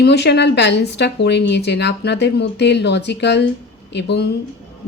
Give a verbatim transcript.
Emotional ব্যালেন্সটা করে নিয়েছেন। আপনাদের মধ্যে লজিক্যাল এবং